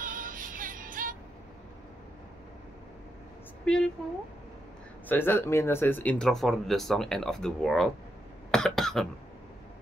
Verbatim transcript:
It's beautiful. So does that mean this is intro for the song End of the World?